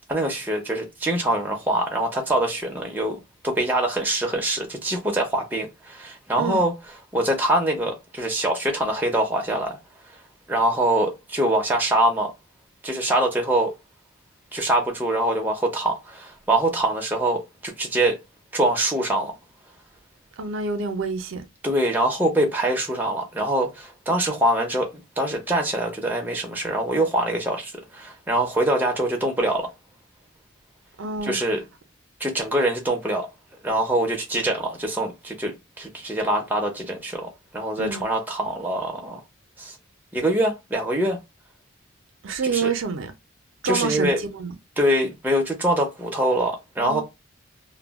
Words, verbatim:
它那个雪就是经常有人滑，然后它造的雪呢又都被压得很实很实，就几乎在滑冰。然嗯，后我在他那个就是小雪场的黑道滑下来，然后就往下杀嘛，就是杀到最后就刹不住，然后我就往后躺，往后躺的时候就直接撞树上了。哦，那有点危险。对，然后后背拍树上了，然后当时滑完之后，当时站起来，我觉得哎没什么事，然后我又滑了一个小时，然后回到家之后就动不了了，就嗯，是就整个人就动不了，然后我就去急诊了，就送就就就直接拉拉到急诊去了，然后在床嗯，上躺了一个月两个月，是因为就是什么呀？就撞到是因为神经了吗？对没有就撞到骨头了，然后